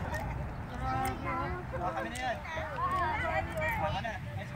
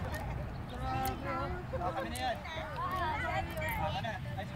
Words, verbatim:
Oh, kami na yan. Kami na.